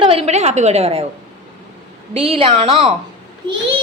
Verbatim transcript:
വരുമ്പോഴേ happy birthday പറയാവൂ. ഡിയിലാണോ?